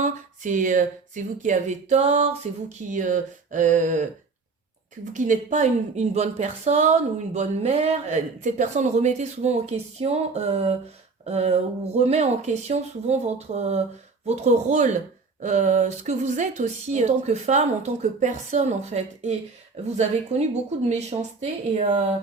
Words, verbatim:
c'est euh, c'est vous qui avez tort, c'est vous qui euh, euh, vous qui n'êtes pas une, une bonne personne ou une bonne mère. Cette personne remettait souvent en question euh, euh, ou remet en question souvent votre euh, votre rôle, euh, ce que vous êtes aussi en tant que femme, en tant que personne en fait. Et vous avez connu beaucoup de méchanceté et euh,